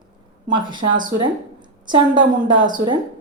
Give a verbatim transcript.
Mahishasura, ചണ്ഡമുണ്ഡാസുരൻ,